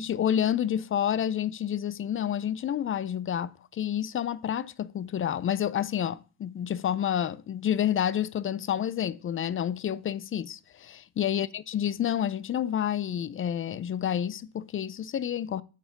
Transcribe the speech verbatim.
De olhando de fora, a gente diz assim: "Não, a gente não vai julgar, porque isso é uma prática cultural". Mas eu assim, ó, de forma de verdade, eu estou dando só um exemplo, né, não que eu pense isso. E aí a gente diz: "Não, a gente não vai, eh, julgar isso, porque isso seria incorreto".